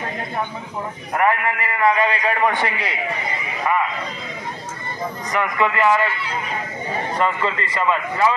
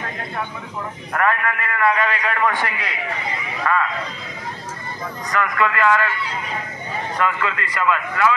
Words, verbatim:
राजनंदिनी नागावे गडमोडसिंगी हाँ संस्कृती आर संस्कृती शाबास लावा।